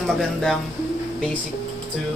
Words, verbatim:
magandang basic to